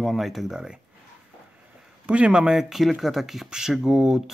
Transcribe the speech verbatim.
i tak dalej. Później mamy kilka takich przygód